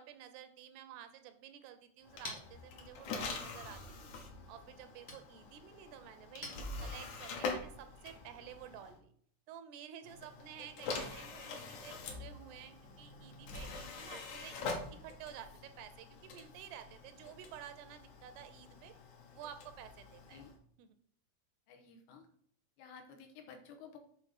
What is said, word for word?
पे नज़र थी, मैं वहाँ से जब भी निकलती थी उस रास्ते से मुझे वो नज़र आती थी। और फिर जब मेरे को ईदी मिली तो मैंने भाई कलेक्ट करके मैंने सबसे पहले वो डॉल ली। तो मेरे जो सपने हैं कहीं न कहीं वो ईदी से जुड़े हुए हैं, क्योंकि ईदी पे इकट्ठे हो जाते थे पैसे, क्योंकि मिलते ही रहते थे, जो भी बड़ा जना दिखता था ईद में वो आपको पैसे देता है। अरे वाह! यहाँ तो देखिए बच्चों को ब